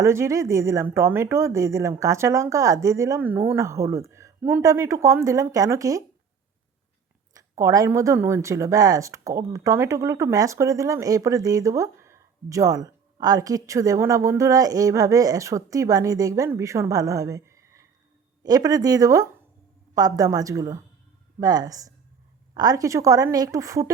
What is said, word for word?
কালো জিরে দিয়ে দিলাম, টমেটো দিয়ে দিলাম, কাঁচা লঙ্কা আর দিয়ে দিলাম নুন হলুদ। নুনটা আমি একটু কম দিলাম, কেন কি কড়াইয়ের মধ্যে নুন ছিল। ব্যাস টমেটোগুলো একটু ম্যাশ করে দিলাম, এরপরে দিয়ে দেবো জল, আর কিচ্ছু দেবো না বন্ধুরা। এইভাবে সত্যি বানিয়ে দেখবেন, ভীষণ ভালো হবে। এরপরে দিয়ে দেবো পাবদা মাছগুলো, ব্যাস আর কিছু করার নেই। একটু ফুটে